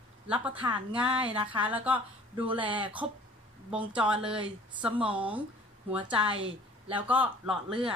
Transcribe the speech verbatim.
รับประทานง่ายนะคะแล้วก็ดูแลครบวงจรเลยสมองหัวใจแล้วก็หลอดเลือด